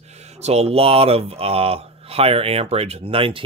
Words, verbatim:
So a lot of uh, higher amperage, nineteen